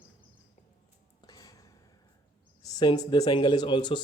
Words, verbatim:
Since this angle is also